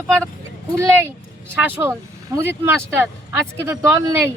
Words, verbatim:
খুললেই শাসন, মুজিদ মাস্টার, আজকে তো দল নেই।